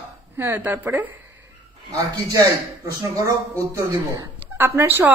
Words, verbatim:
হ্যাঁ তারপরে আর কি চাই প্রশ্ন করো উত্তর দেব আপনার